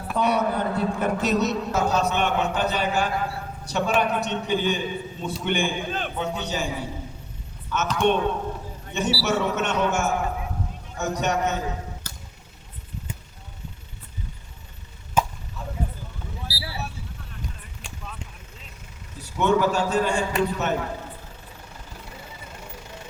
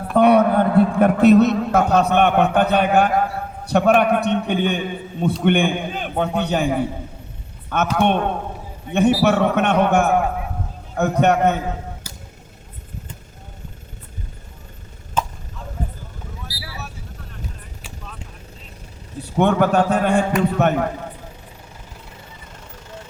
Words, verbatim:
और अर्जित करते हुए का फासला बढ़ता जाएगा। छपरा की टीम के लिए मुश्किलें बढ़ती जाएंगी। आपको यहीं पर रोकना होगा। अयोध्या के स्कोर बताते रहे पीयूष भाई।